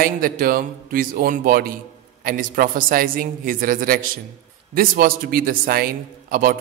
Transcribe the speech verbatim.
the term to his own body and is prophesying his resurrection. This was to be the sign about